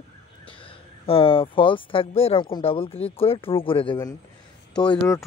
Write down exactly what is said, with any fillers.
False থাকবে, এরকম double click করে ট্রু করে দেবেন। তো এই